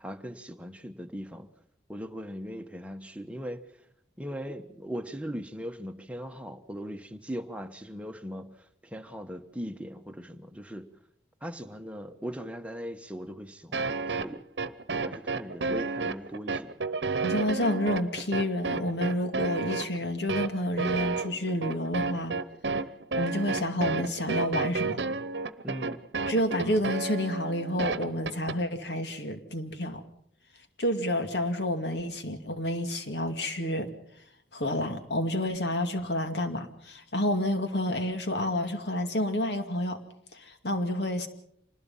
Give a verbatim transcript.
他更喜欢去的地方，我就会很愿意陪他去，因为因为我其实旅行没有什么偏好，我的旅行计划其实没有什么偏好的地点或者什么，就是他喜欢的，我只要跟他待在一起，我就会喜欢就可以，主要是看人，我也看人多一些。你说像我们这种 P 人，我们如果一群人就跟朋友认认出去旅游的话，我们就会想好我们想要玩什么。嗯，只有把这个东西确定好了以后，我们才会开始订票。就只要假如说我们一起，我们一起要去荷兰，我们就会想要去荷兰干嘛？然后我们有个朋友 A 说啊，我要去荷兰见我另外一个朋友，那我们就会